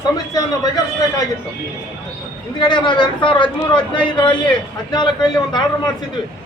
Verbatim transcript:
ಸಮಸ್ಯೆಯನ್ನು ಬಗೆಹರಿಸಬೇಕಾಗಿತ್ತು. ಹಿಂದ್ಗಡೆ ನಾವು ಎರಡು ಸಾವಿರದ ಹದಿಮೂರು ಹದಿನೈದರಲ್ಲಿ ಹದಿನಾಲ್ಕರಲ್ಲಿ ಒಂದು ಆರ್ಡರ್ ಮಾಡಿಸಿದ್ವಿ.